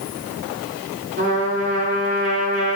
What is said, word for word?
(no speech)